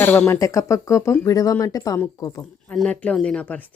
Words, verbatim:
అరవమంటే కప్పకు కోపం, విడవమంటే పాముకు కోపం అన్నట్లే ఉంది నా పరిస్థితి.